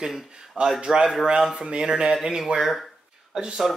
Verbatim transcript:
can uh, drive it around from the internet anywhere. I just thought it